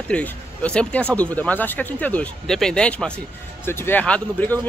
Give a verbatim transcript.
três. Eu sempre tenho essa dúvida, mas acho que é trinta e dois. Independente, mas assim, se eu tiver errado no briga, eu me